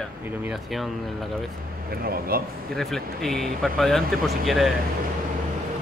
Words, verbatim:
Iluminación en la cabeza. Es Robocop. Y, y parpadeante por si quieres